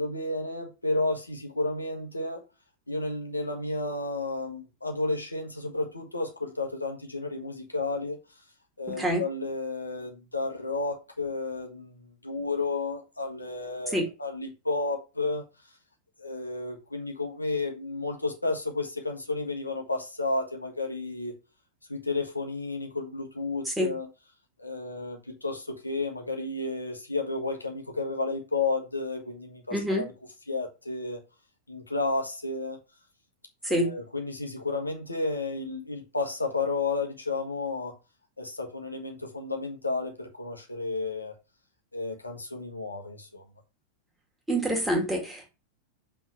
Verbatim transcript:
bene, però sì, sicuramente io nel nella mia adolescenza soprattutto ho ascoltato tanti generi musicali, ehm, Okay. dalle dal rock, mhmm, duro alle Sì. all'hip hop, ehm, quindi come molto spesso queste canzoni venivano passate magari sui telefonini col Bluetooth, Sì. ehm, piuttosto che magari, ehm, sì, avevo qualche amico che aveva l'iPod, quindi mi passava le Mh-mh. cuffiette in classe. Sì. Ehm, quindi sì, sicuramente il il passaparola, diciamo, è stato un elemento fondamentale per conoscere, ehm, canzoni nuove, insomma. Interessante.